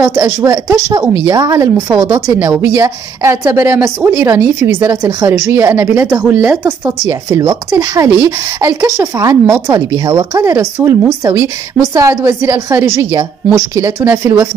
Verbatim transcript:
أجواء تشاؤمية على المفاوضات النووية. اعتبر مسؤول إيراني في وزارة الخارجية أن بلاده لا تستطيع في الوقت الحالي الكشف عن مطالبها. وقال رسول موسوي مساعد وزير الخارجية: مشكلتنا في الوفد